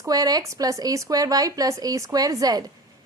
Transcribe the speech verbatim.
square x plus a square y plus a square z.